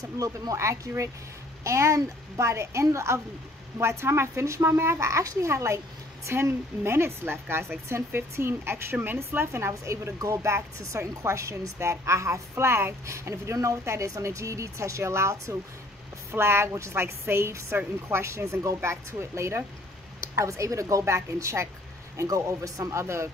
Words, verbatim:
a little bit more accurate. And by the end of, by the time I finished my math, I actually had like ten minutes left, guys, like ten fifteen extra minutes left, and I was able to go back to certain questions that I have flagged. And if you don't know what that is, on the G E D test, you're allowed to flag, which is like save certain questions and go back to it later. I was able to go back and check and go over some other